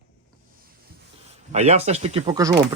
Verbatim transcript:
А я все ж таки покажу вам